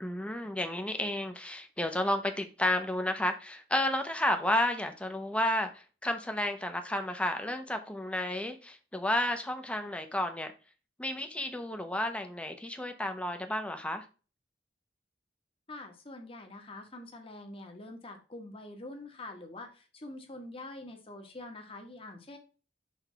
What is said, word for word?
อืมอย่างนี้นี่เองเดี๋ยวจะลองไปติดตามดูนะคะเออแล้วถ้าหากว่าอยากจะรู้ว่าคำแสดงแต่ละคำอะค่ะเริ่มจากกลุ่มไหนหรือว่าช่องทางไหนก่อนเนี่ยมีวิธีดูหรือว่าแหล่งไหนที่ช่วยตามรอยได้บ้างเหรอคะค่ะส่วนใหญ่นะคะคำแสดงเนี่ยเริ่มจากกลุ่มวัยรุ่นค่ะหรือว่าชุมชนย่อยในโซเชียลนะคะอย่างเช่น